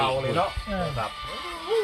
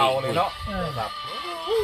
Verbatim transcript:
เอาเลยเนาะครับ